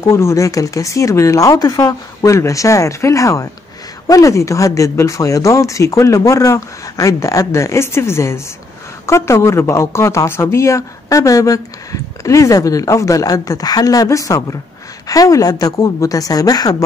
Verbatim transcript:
يكون هناك الكثير من العاطفة والمشاعر في الهواء، والتي تهدد بالفيضان في كل مرة عند أدنى استفزاز. قد تمر بأوقات عصبية أمامك، لذا من الأفضل أن تتحلى بالصبر. حاول أن تكون متسامحا